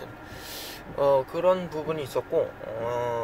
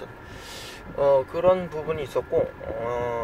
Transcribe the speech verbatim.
어, 그런 부분이 있었고 어,